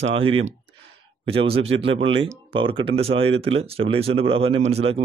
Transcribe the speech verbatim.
സാഹചര്യം വെച്ച് അവതരിപ്പിച്ചിട്ടുള്ള പള്ളി പവർ കട്ടിൻ്റെ സാഹചര്യത്തിൽ സ്റ്റെബിലൈസറിൻ്റെ പ്രാധാന്യം മനസ്സിലാക്കി